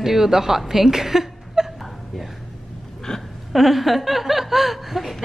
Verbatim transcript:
Do the hot pink. Yeah.